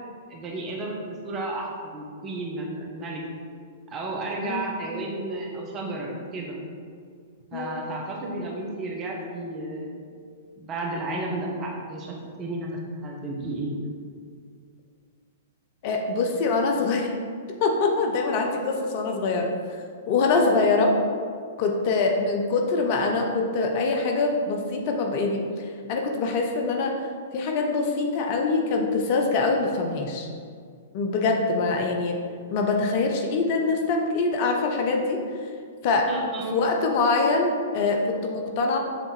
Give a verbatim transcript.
بني ادم بصوره احسن، كوين مثلا ملكه، او ارجع حيوان او شجره كده. فتعتقد لو انتي رجعتي آه، بعد العالم ده حقق شخص تاني هت- هتبقي ايه؟ آه، بصي وانا صغيره دايما عندي قصص وانا صغيره. وانا صغيره كنت من كتر ما انا كنت اي حاجه بسيطه ما ب- يعني انا كنت بحس ان انا في حاجات بسيطه قوي كنت ساذجه قوي ما بفهمهاش بجد. ما يعني ما بتخيلش ايه ده الناس تعمل ايه ده، عارفه الحاجات دي. ففي اها. وقت معين آه، كنت مقتنعه